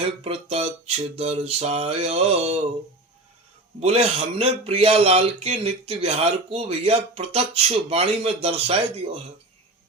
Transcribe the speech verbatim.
प्रत्यक्ष दर्शाया। बोले हमने प्रियालाल के नित्य विहार को भैया प्रत्यक्ष वाणी में दर्शाए दियो है।